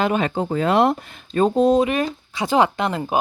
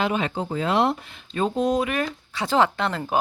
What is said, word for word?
할 거고요. 요거를 가져왔다는 거.